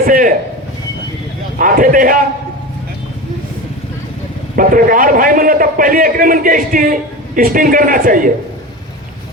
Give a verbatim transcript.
से आते थे हा पत्रकार भाई मन तब पहले एक मन के स्टिंग करना चाहिए।